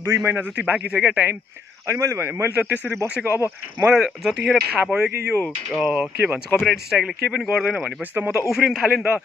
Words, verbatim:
दुई महिना जति बाँकी छ क्या टाइम। अनि मैले भने मैले त त्यसरी बसेको, अब मलाई जतिखेर थाहा भयो कि यो के भन्छ कपिराइट स्ट्राइकले केही पनि गर्दैन भनेपछि त म त उफ्रिन थालेँ नि त।